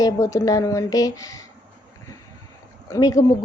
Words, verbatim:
చేయబోతున్నాను అంటే మీకు ముగ్గు